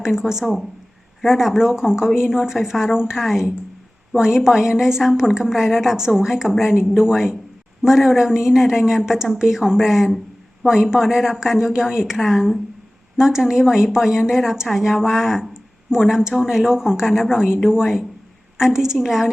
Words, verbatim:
เป็นโฆษกระดับโลกของเก้าอี้นวดไฟฟ้าโรงไทยหวังอี้ป๋อยังได้สร้างผลกำไรระดับสูงให้กับแบรนด์อีกด้วยเมื่อเร็วๆนี้ในรายงานประจำปีของแบรนด์หวังอี้ป๋อได้รับการยกย่องอีกครั้งนอกจากนี้หวังอี้ป๋อยังได้รับฉายาว่าหมูนำโชคในโลกของการรับรองอีกด้วยอันที่จริงแล้ว